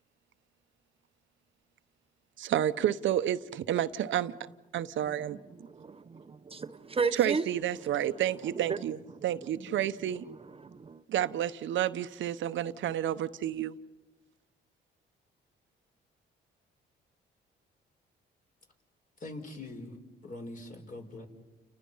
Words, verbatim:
Sorry, Crystal. It's in my turn. I'm I'm sorry. I'm Tracy? Tracy. That's right. Thank you. Thank you. Thank you, Tracy. God bless you. Love you, sis. I'm going to turn it over to you. Thank you, Ronisa. God bless.